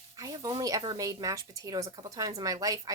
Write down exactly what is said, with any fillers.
I have only ever made mashed potatoes a couple times in my life.